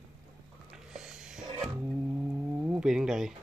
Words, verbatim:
อู้เป็นยังไง